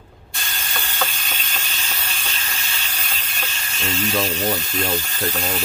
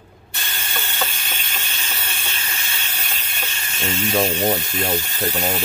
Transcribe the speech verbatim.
And you don't want to see how it's taking all the